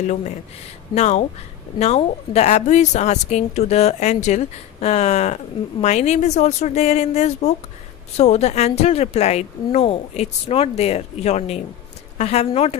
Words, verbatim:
fellow man. Now, now the Abu is asking to the angel, uh, my name is also there in this book? So the angel replied, no, it's not there, your name. I have not